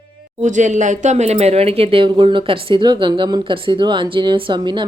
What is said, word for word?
ಪೂಜೆ ಎಲ್ಲ ಆಯಿತು. ಆಮೇಲೆ ಮೆರವಣಿಗೆ ದೇವ್ರುಗಳ್ನು ಕರೆಸಿದ್ರು, ಗಂಗಮ್ಮನ ಕರೆಸಿದ್ರು, ಆಂಜನೇಯ ಸ್ವಾಮಿನ